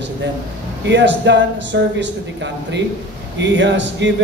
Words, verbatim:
President. He has done service to the country. He has given